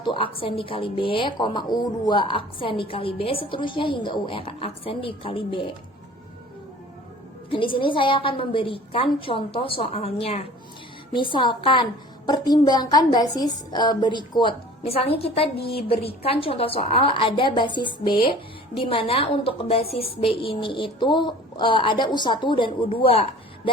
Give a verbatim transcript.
satu aksen dikali B, koma U dua aksen dikali B, seterusnya hingga U N aksen dikali B. Nah, di sini saya akan memberikan contoh soalnya. Misalkan, pertimbangkan basis e, berikut. Misalnya kita diberikan contoh soal ada basis B, di mana untuk basis B ini itu e, ada U satu dan U dua.